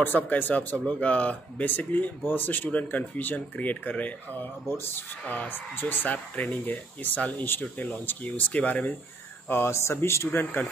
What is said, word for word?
WhatsApp कैसे आप सब लोग बेसिकली uh, बहुत से स्टूडेंट कन्फ्यूजन क्रिएट कर रहे हैं अबाउट uh, जो सैप ट्रेनिंग है इस साल इंस्टीट्यूट ने लॉन्च की है उसके बारे में uh, सभी स्टूडेंट